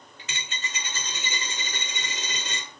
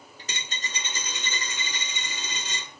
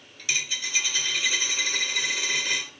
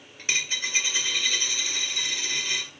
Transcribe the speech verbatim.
(no speech)